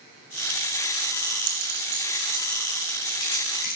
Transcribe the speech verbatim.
(no speech)